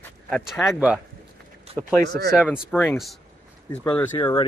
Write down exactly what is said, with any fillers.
at Tagba, the place of Seven Springs. These brothers here are ready.